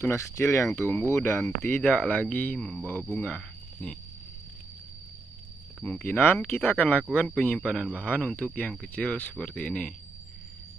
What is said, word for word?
tunas kecil yang tumbuh dan tidak lagi membawa bunga. Nih. Kemungkinan kita akan lakukan penyimpanan bahan untuk yang kecil seperti ini.